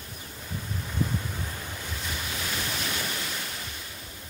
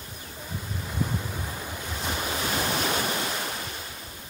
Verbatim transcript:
(no speech)